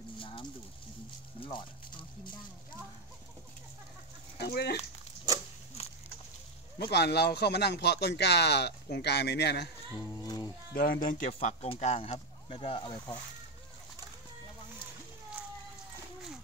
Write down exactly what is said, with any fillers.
เป็นน้ำดูดกินมันหลอดอ่ะอ๋อกินได้เมื่อก่อนเราเข้ามานั่งเพาะต้นกล้ากงกลางในเนี้ยนะเดินเดินเก็บฝักกงกลางครับแล้วก็เอาไปเพาะ